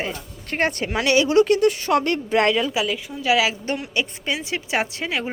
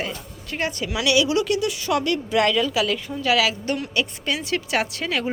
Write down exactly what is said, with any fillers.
ঠিক আছে, মানে এগুলো কিন্তু সবই ব্রাইডাল কালেকশন, যারা একদম এক্সপেন্সিভ চাচ্ছেন এগুলো